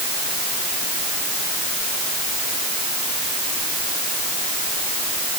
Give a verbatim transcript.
(no speech)